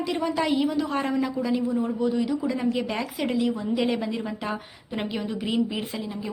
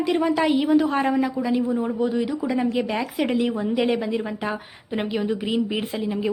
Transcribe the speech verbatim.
ಅಂತಿರುವಂತಹ ಈ ಒಂದು ಹಾರವನ್ನ ಕೂಡ ನೀವು ನೋಡಬಹುದು. ಇದು ಕೂಡ ನಮಗೆ ಬ್ಯಾಕ್ ಸೈಡ್ ಅಲ್ಲಿ ಒಂದೆಳೆ ಬಂದಿರುವಂತಹ ನಮಗೆ ಒಂದು ಗ್ರೀನ್ ಬೀಡ್ಸ್ ಅಲ್ಲಿ ನಮಗೆ